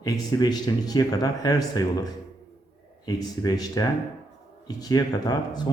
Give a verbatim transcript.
Eksi beşten ikiye kadar her sayı olur. Eksi beşten ikiye kadar son